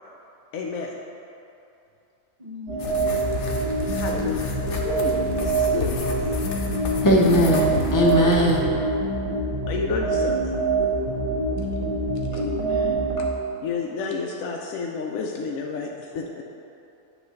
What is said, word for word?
Amen. Amen. Amen. Are you going to start? You, now you start saying more wisdom in your right.